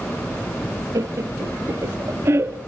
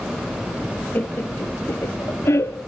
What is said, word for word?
(no speech)